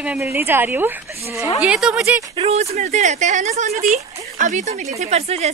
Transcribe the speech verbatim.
मैं मिलने जा रही हूँ। ये तो मुझे रोज मिलते रहते हैं ना सोनू दी, अभी तो मिले थे परसों जैसे।